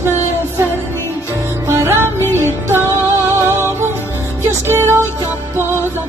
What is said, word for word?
Φέρνει παράμιλη τόμου, ποιος καιρό για πόδα